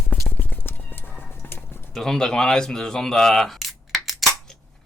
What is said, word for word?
죄송합니다. 그만하겠습니다. 죄송합니다.